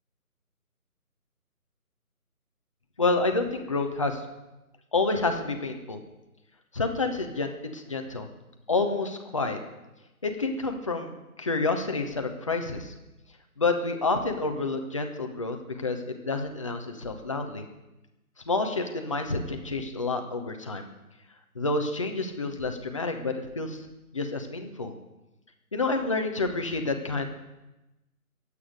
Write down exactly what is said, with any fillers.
Well, I don't think growth has always has to be painful. Sometimes it gen- it's gentle, almost quiet. It can come from curiosity instead of crisis. But we often overlook gentle growth because it doesn't announce itself loudly. Small shifts in mindset can change a lot over time. Those changes feels less dramatic, but it feels just as meaningful. You know, I'm learning to appreciate that kind